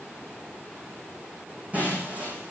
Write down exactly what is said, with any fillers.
(no speech)